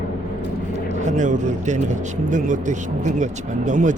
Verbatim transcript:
산에 오를 때는 힘든 것도 힘든 거지만 넘어지